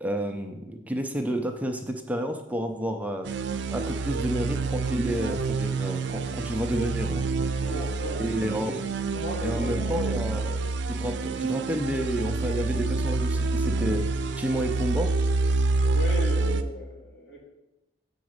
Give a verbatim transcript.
euh, qu'il essaie de- d'acquérir cette expérience pour avoir euh, un peu plus de mérite quand il est, euh, c'est-à-dire, euh, quand, quand il va devenir héros. Et en, et en même temps, il y a, tu te rappelles, tu te rappelles des, enfin, il y avait des personnages aussi qui c'était Timon et Pumba. Ouais,